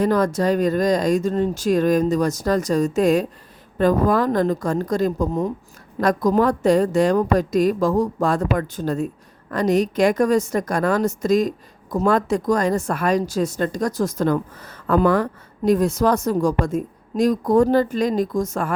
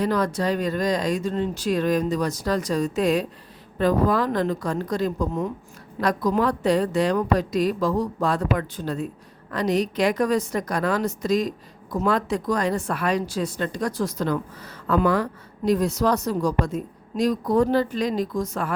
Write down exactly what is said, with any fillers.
నేను అధ్యాయం ఇరవై ఐదు నుంచి ఇరవై ఎనిమిది వచనాలు చదివితే, ప్రభువా నన్ను కనుకరింపము, నా కుమార్తె దేము పెట్టి బహు బాధపడుచున్నది అని కేక వేసిన కనాను స్త్రీ కుమార్తెకు ఆయన సహాయం చేసినట్టుగా చూస్తున్నాం. అమ్మా, నీ విశ్వాసం గొప్పది, నీవు కోరినట్లే నీకు సహాయం